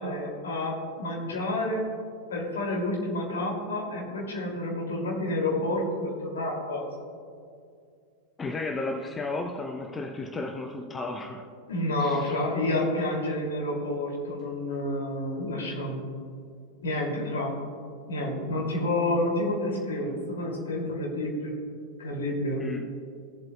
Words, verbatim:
eh, a mangiare per fare l'ultima tappa e poi ce ne saremmo tornati in aeroporto per tornare a casa. Mi sa che dalla prossima volta non mettere più il telefono sul tavolo. No, fra, io a piangere in aeroporto, non eh, lasciamo. Niente, fra, niente, non si può, non si può descrivere, è stata un'esperienza terribile, terribile. Mm.